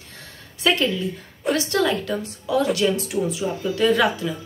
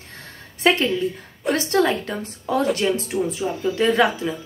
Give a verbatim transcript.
secondly crystal items और gemstones जो आपके होते हैं रत्न,